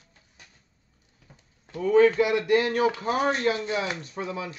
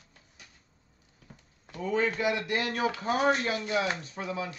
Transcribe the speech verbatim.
We've got a Daniel Carr Young Guns for the Montreal.